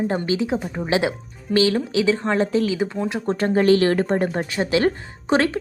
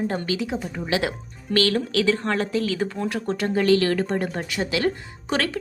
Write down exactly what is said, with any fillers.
தண்டம் விதிக்கப்பட்டுள்ளது. மேலும் எதிர்காலத்தில் இதுபோன்ற குற்றங்களில் ஈடுபடும் பட்சத்தில் குறிப்பிட்ட